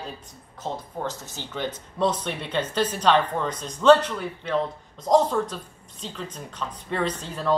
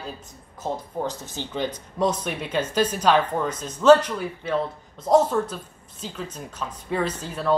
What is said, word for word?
it's called Forest of Secrets, mostly because this entire forest is literally filled with all sorts of secrets and conspiracies and all.